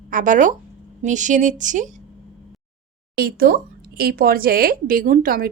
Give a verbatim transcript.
আবারও মিশিয়ে নিচ্ছি। এই তো এই পর্যায়ে বেগুন টমেটো